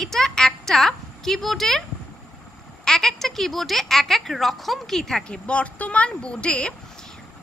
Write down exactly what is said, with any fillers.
এটা একটা কিবোর্ডের এক একটা কিবোর্ডে এক এক রকম কি থাকে। বর্তমান বোর্ডে